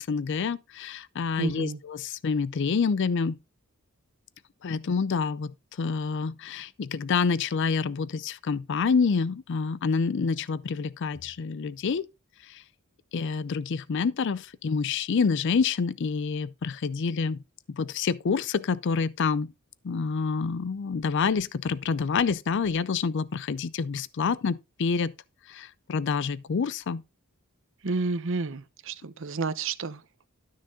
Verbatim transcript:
СНГ, а, Мгм. ездила со своими тренингами. Поэтому да, вот, э, и когда начала я работать в компании, а, она н начала привлекать же людей, э, других менторов, и мужчин, и женщин, и проходили вот все курсы, которые там, а, давались, которые продавались, да, я должна была проходить их бесплатно перед продажей курса. Мгм. Чтобы знать, что